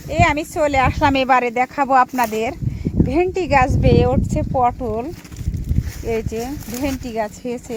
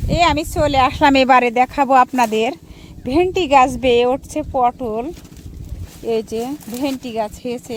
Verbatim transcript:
এই আমি চলে আসলাম, এবারে দেখাবো আপনাদের ভেন্ডি গাছ বেয়ে উঠছে পটল। এই যে ভেন্ডি গাছ হয়েছে।